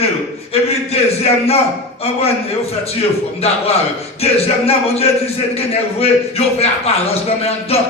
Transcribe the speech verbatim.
Et puis, deuxièmement, on va faire tuer. D'accord. Deuxièmement, mon Dieu dit c'est que vous avez fait apparence dans le temps.